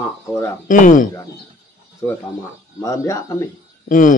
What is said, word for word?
Orang. Hmm. So, sama malam dia kami. Hmm.